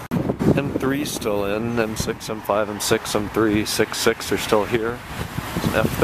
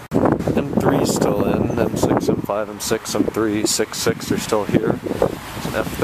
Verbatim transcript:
M three's still in, M six, M five, M six, M three, six, six are still here. It's an F